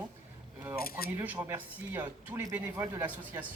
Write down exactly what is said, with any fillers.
Euh, en premier lieu, je remercie euh, tous les bénévoles de l'association